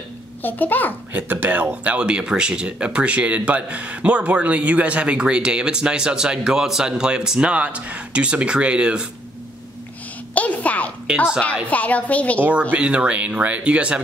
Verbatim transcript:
Hit the bell. Hit the bell. That would be appreciated. appreciated. But more importantly, you guys have a great day. If it's nice outside, go outside and play. If it's not, do something creative. Inside. Inside. Or outside, or, or in the rain, right? You guys have a